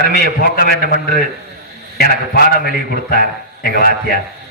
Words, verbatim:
வறுமையை போக்க வேண்டும் என்று எனக்கு பாடம் எழுதி கொடுத்தார் எங்க வாத்தியார்.